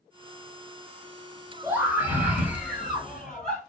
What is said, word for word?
(no speech)